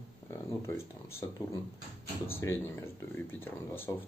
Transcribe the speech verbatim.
ну то есть там Сатурн что-то среднее между Юпитером два софт